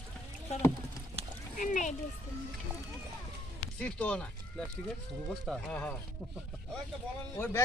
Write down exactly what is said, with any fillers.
seat তো না প্লাস্টিকের বস্তা হ্যাঁ হ্যাঁ ওই